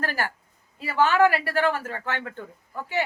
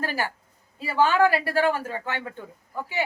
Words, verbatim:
வந்துருங்க. இந்த வாரம் ரெண்டு தடவை வந்துருவேன் கோயம்புத்தூர். ஓகே.